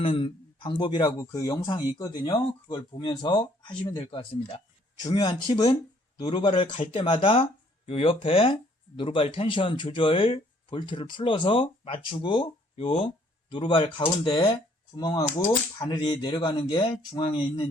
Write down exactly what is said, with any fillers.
하는 방법이라고 그 영상이 있거든요. 그걸 보면서 하시면 될 것 같습니다. 중요한 팁은 노루발을 갈 때마다 요 옆에 노루발 텐션 조절 볼트를 풀러서 맞추고 요 노루발 가운데 구멍하고 바늘이 내려가는 게 중앙에 있는